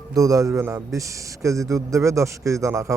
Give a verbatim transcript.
দুধ আসবে না। বিশ কেজি দুধ দেবে, দশ কেজি দানা খাবে।